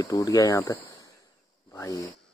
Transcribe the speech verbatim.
टूट गया यहाँ पे भाई।